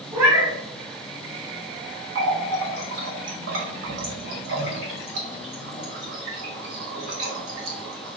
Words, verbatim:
(no speech)